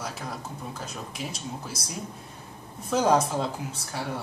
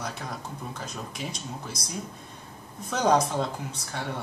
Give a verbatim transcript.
lá que ela comprou um cachorro quente, alguma coisa assim. E foi lá falar com os caras lá.